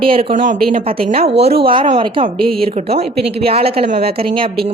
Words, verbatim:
அப்படியே இருக்கணும் அப்படின்னு பார்த்தீங்கன்னா ஒரு வாரம் வரைக்கும் அப்படியே இருக்கட்டும். இப்போ இன்றைக்கி வியாழக்கிழமை வைக்கிறீங்க அப்படிங்க